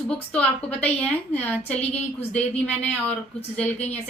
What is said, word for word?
books तो आपको पता ही है, चली गई, कुछ दे दी मैंने और कुछ जल गई, ऐसे